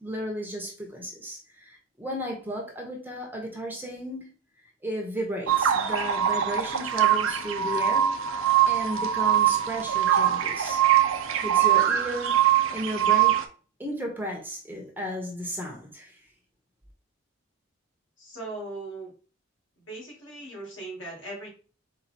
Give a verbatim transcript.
literally just frequencies. When I plug a guitar, a guitar string, it vibrates. The vibration travels through the air and becomes pressure changes. Hits your ear, and your brain interprets it as the sound. So basically, you're saying that every